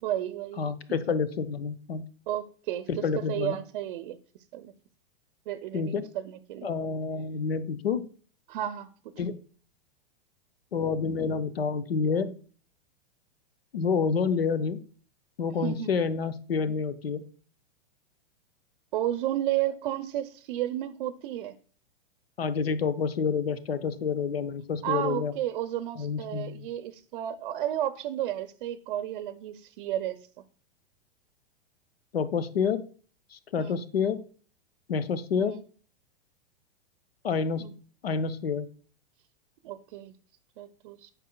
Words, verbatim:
वही वही। हाँ फिजिकल डेफिसिट वाला, हाँ ओके, तो फिजिकल इसका डेफिसिट सही वाला। आंसर यही है, फिजिकल डेफिसिट ठीक है। रिड्यूस करने के लिए। अ, मैं पूछूं? हाँ हाँ ठीक पूछो। है। तो अभी मेरा बताओ कि ये वो ओजोन लेयर है, वो कौन से है ना स्फीयर में होती है? ओजोन लेयर कौन से स्फीयर में होती है? हाँ जैसे टोपोस्फियर हो गया, स्ट्रेटोस्फियर हो गया, आ मेसोस्फियर हो गया। ओके, ओजोनोस कौन सी है? ये इसका, अरे ऑप्शन दो यार, इसका एक और ही अलग ही स्फीयर है इसका। टोपोस्फियर, हम्म स्ट्रेटोस्फियर, मेसोस्फियर, हम्म आइनोस आइनोस्फियर। Okay, stratosphere,